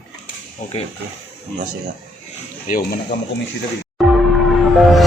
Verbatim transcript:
Oke, oke. Enggak sih, Kak. Ayo, mana kamu komisi tadi?